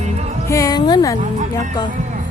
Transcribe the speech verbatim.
แหงเงินนั่นยังก็